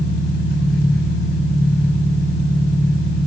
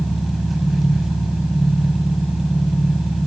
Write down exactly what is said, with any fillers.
(no speech)